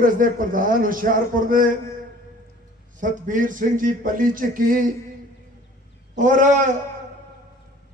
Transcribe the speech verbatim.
कांग्रेस के प्रधान हुशियारपुर दे सतबीर सिंह जी पली चिकी और